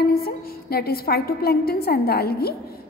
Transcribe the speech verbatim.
organism, that is phytoplanktons and the algae.